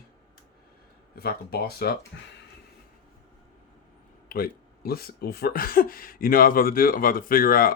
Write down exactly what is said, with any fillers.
if I can boss up. Wait, let's, well, for, you know what I was about to do? I'm about to figure out